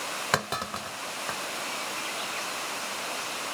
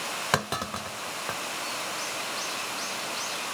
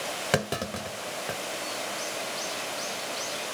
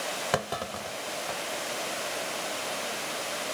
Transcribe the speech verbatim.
(no speech)